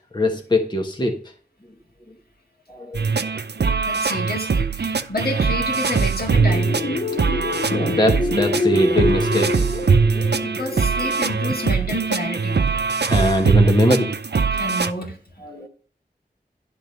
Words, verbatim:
Respect your sleep. Seriously, but they treat it as a waste of time Yeah, that's that's the big mistake, because sleep improves mental clarity and even the memory. and mood.